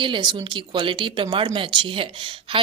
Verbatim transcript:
ये लहसुन की क्वालिटी प्रमाण में अच्छी है।